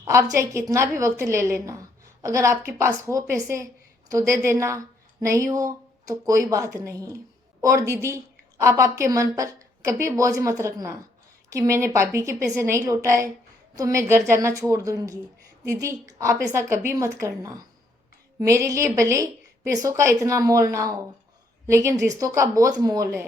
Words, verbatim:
आप चाहे कितना भी वक्त ले लेना, अगर आपके पास हो पैसे तो दे देना, नहीं हो तो कोई बात नहीं। और दीदी, आप आपके मन पर कभी बोझ मत रखना कि मैंने भाभी के पैसे नहीं लौटाए तो मैं घर जाना छोड़ दूंगी। दीदी, आप ऐसा कभी मत करना। मेरे लिए भले पैसों का इतना मोल ना हो, लेकिन रिश्तों का बहुत मोल है।